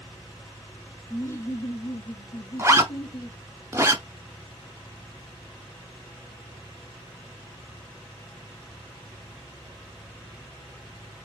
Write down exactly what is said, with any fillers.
(no speech)